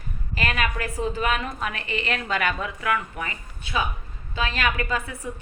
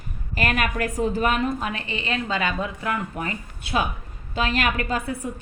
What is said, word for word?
N આપણે શોધવાનું અને એ એન બરાબર ત્રણ પોઈન્ટ છ. તો અહીંયા આપણી પાસે સૂત્ર